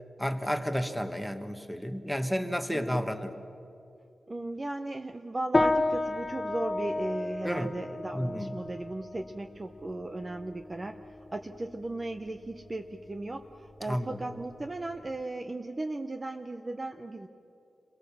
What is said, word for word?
Ark arkadaşlarla yani onu söyleyeyim. Yani sen nasıl ya davranırdın? Imm, yani, vallahi açıkçası bu çok zor bir, eee, Değil mi? herhâlde davranış Hımm. modeli. Bunu seçmek çok, ııı, önemli bir karar. Açıkçası bununla ilgili hiçbir fikrim yok. Eee, Anladım. fakat muhtemelen, eee, inciden inceden gizliden giz